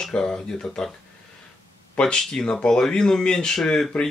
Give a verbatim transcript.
где-то так почти наполовину меньше